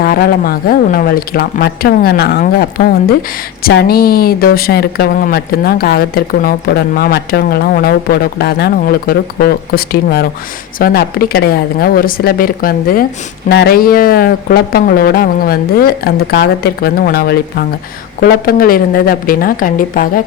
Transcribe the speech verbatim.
தாராளமாக உணவளிக்கலாம். மற்றவங்க நாங்கள் அப்போ வந்து சனி தோஷம் இருக்கவங்க மட்டும்தான் காகத்திற்கு உணவு போடணுமா, மற்றவங்கெல்லாம் உணவு போடக்கூடாதான்னு உங்களுக்கு ஒரு கொ கொஸ்டின் வரும். ஸோ வந்து அப்படி கிடையாதுங்க. ஒரு சில பேருக்கு வந்து நிறைய குழப்பங்களோடு அவங்க வந்து அந்த காகத்திற்கு வந்து உணவளிப்பாங்க. குழப்பங்கள் இருந்தது அப்படின்னா கண்டிப்பாக